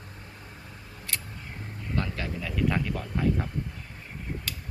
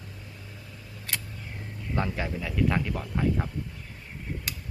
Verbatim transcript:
ลั่นไกไปในทิศทางที่ปลอดภัยครับ